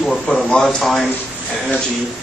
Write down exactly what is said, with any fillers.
or put a lot of time and energy